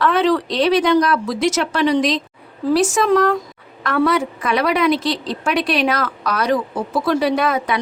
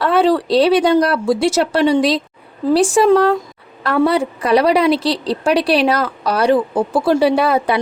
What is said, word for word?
ఆరు ఏ విధంగా బుద్ధి చెప్పనుంది? మిస్సమ్మ, అమర్ కలవడానికి ఇప్పటికైనా ఆరు ఒప్పుకుంటుందా? తన